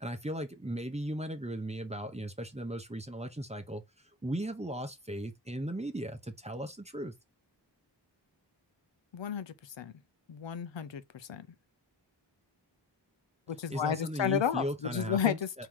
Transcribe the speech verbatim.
And I feel like maybe you might agree with me about, you know, especially the most recent election cycle, we have lost faith in the media to tell us the truth. one hundred percent. one hundred percent. Which is, is why I just turned it off. Which is why I just